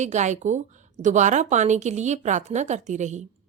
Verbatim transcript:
गाय को दोबारा पाने के लिए प्रार्थना करती रही।